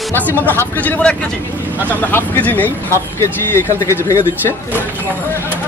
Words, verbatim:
নাসিম আমরা half KG নেবো এক কেজি? আচ্ছা আমরা হাফ কেজি নেই, হাফ কেজি এখান থেকে যে ভেঙে দিচ্ছে।